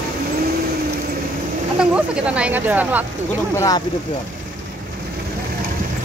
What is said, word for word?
Atau nggak usah kita naik ngabisin waktu. Gunung Merapi deh,